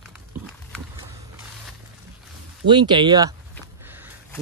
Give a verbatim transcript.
Quý anh chị